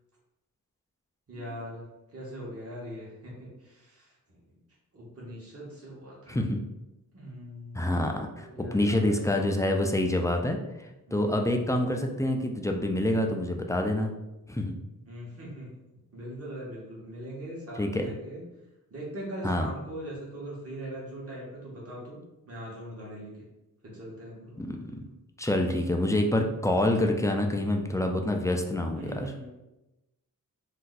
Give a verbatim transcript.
यार कैसे हो गया यार ये उपनिषद से हुआ था। हाँ, हम्म, उपनिषद यार। इसका जो है वो सही जवाब है। तो अब एक काम कर सकते हैं कि जब भी मिलेगा तो मुझे बता देना। हम्म, बिल्कुल भाई बिल्कुल मिलेंगे, साथ ठीक में है। जाएंगे। देखते हैं कल हाँ। शाम को, जैसे तो अगर फ्री रहेगा जो टाइम पे तो बता तू, मैं आ जाऊंगा गाड़ी लेके, फिर चलते हैं हम लोग। हम्म, चल ठीक है, मुझे एक बार कॉल करके आना, कहीं मैं थोड़ा बहुत ना व्यस्त ना हूँ हम्म यार। हम्म हम्म।